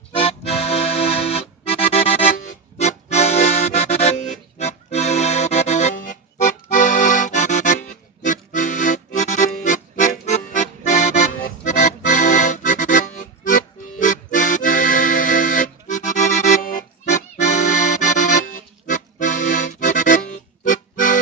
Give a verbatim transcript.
(no speech)